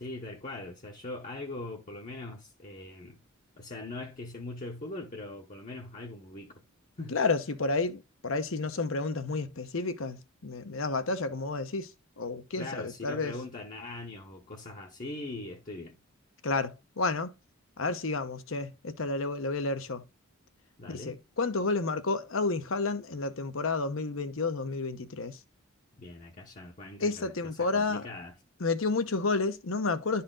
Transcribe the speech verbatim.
Sí, tal cual. O sea, yo algo, por lo menos, eh, o sea, no es que sé mucho de fútbol, pero por lo menos algo me ubico. Claro, si por ahí, por ahí si no son preguntas muy específicas, me, me das batalla, como vos decís. O quién Claro, sabe, si tal no vez. preguntan años o cosas así, estoy bien. Claro. Bueno, a ver sigamos, che. Esta la, leo- la voy a leer yo. Dale. Dice, ¿cuántos goles marcó Erling Haaland en la temporada dos mil veintidós-dos mil veintitrés? Bien, acá ya arrancan Esa con cosas temporada complicadas. metió muchos goles, no me acuerdo